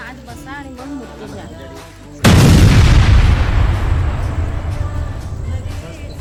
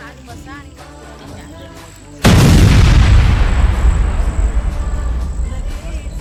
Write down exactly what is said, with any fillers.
(no speech)